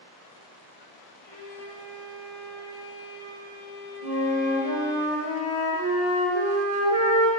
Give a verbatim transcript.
(no speech)